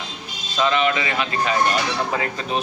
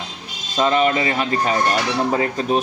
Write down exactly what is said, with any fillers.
सारा ऑर्डर यहाँ दिखाएगा। ऑर्डर नंबर एक पे दो